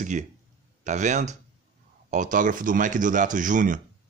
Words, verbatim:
Aqui. Tá vendo? O autógrafo do Mike Deodato Júnior